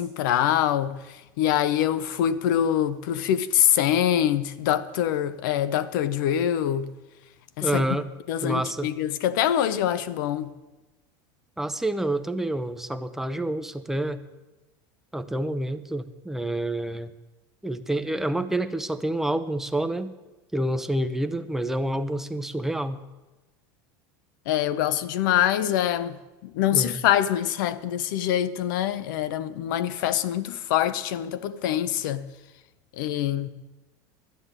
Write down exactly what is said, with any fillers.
Central, e aí eu fui pro, pro fifty Cent, doutor É, doutor Drill, essa Aham, das que massa. antigas, que até hoje eu acho bom. Ah, sim, não, eu também, o Sabotagem eu ouço até, até o momento. É, ele tem, é uma pena que ele só tem um álbum só, né? Que ele lançou em vida, mas é um álbum, assim, surreal. É, eu gosto demais, é, não se Né? faz mais rap desse jeito, né? Era um manifesto muito forte, tinha muita potência.